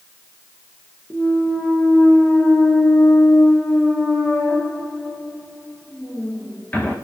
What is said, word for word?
(no speech)